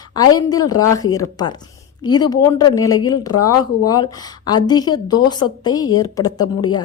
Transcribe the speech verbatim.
ஐந்தில் ராகு இருப்பார். இது போன்ற நிலையில் ராகுவால் அதிக தோஷத்தை ஏற்படுத்த முடியாது.